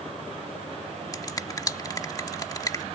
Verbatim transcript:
(no speech)